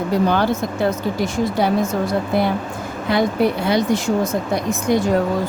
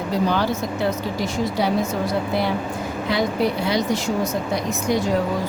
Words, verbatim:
बीमार हो सकता है, उसके टिश्यूज़ डैमेज हो सकते हैं, हेल्थ पे हेल्थ इशू हो सकता है, इसलिए जो है वो